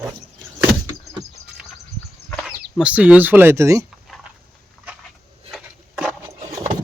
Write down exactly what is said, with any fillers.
మస్తు యూజ్ఫుల్ అవుతుంది.